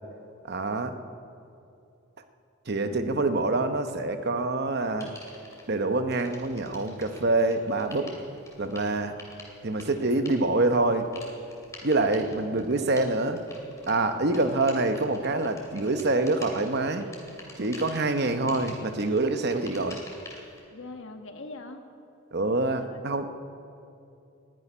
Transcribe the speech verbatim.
Đó. Thì ở trên cái phố đi bộ đó nó sẽ có à, đầy đủ quán ăn, quán nhậu, cà phê, bar, pub, làm là thì mình sẽ chỉ đi bộ vậy thôi. Với lại mình được gửi xe nữa. À, ở dưới Cần Thơ này có một cái là chị gửi xe rất là thoải mái, chỉ có hai ngàn thôi là chị gửi được cái xe của chị rồi. Ghê vậy, rẻ vậy? Ừ, nó không